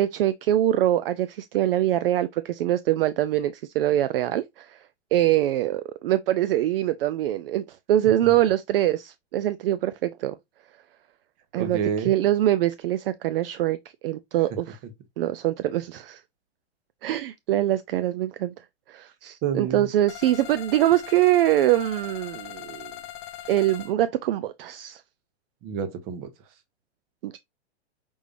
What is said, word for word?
El hecho de que Burro haya existido en la vida real, porque si no estoy mal también existe en la vida real, eh, me parece divino también. Entonces, no, los tres, es el trío perfecto. Además de que Okey. los memes que le sacan a Shrek en todo, uf, no, son tremendos. La de las caras me encanta. También. Entonces, sí, se puede, digamos que mm, el gato con botas. Gato con botas.